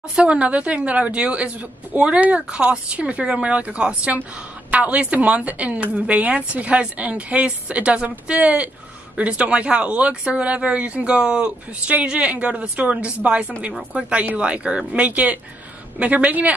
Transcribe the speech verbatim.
Also, another thing that I would do is order your costume, if you're gonna wear like a costume, at least a month in advance, because in case it doesn't fit or just don't like how it looks or whatever, you can go exchange it and go to the store and just buy something real quick that you like, or make it. If you're making it